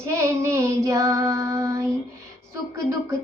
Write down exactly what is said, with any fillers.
છે ને જાય સુખ દુઃખ